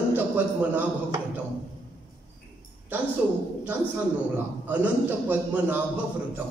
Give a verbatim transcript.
अनंत पद्मनाभ व्रतम तांचो तांचा नवला अनंत पद्मनाभ व्रतम